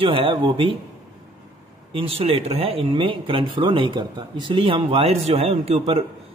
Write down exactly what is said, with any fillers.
जो है वो भी इंसुलेटर है, इनमें करंट फ्लो नहीं करता, इसलिए हम वायर्स जो है उनके ऊपर